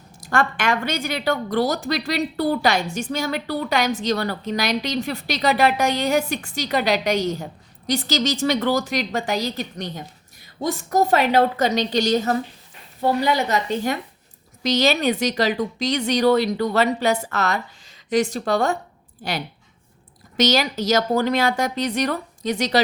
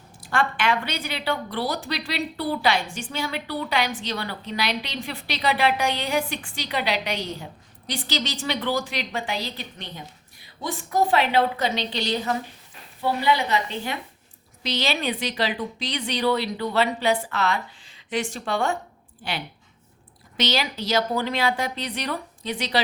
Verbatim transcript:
अब average rate of growth between two times, जिसमें हमें टू टाइम्स गिवन हो कि नाइनटीन फिफ्टी का डाटा ये है, सिक्सटी का डाटा ये है, इसके बीच में ग्रोथ रेट बताइए कितनी है। उसको फाइंड आउट करने के लिए हम फॉर्मूला लगाते हैं P N is equal to P zero into one plus are raise to power N. P N ये अपोन में आता है, पी ज़ीरो इज इक्वल